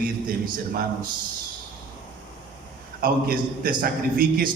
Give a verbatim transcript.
Mis hermanos, aunque te sacrifiques